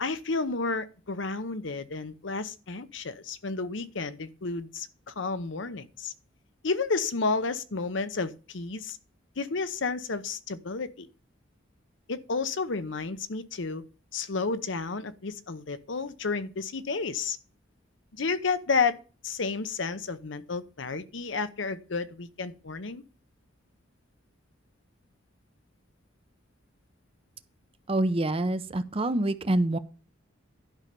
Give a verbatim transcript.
I feel more grounded and less anxious when the weekend includes calm mornings. Even the smallest moments of peace give me a sense of stability. It also reminds me to slow down at least a little during busy days. Do you get that same sense of mental clarity after a good weekend morning? Oh, yes, a calm weekend morning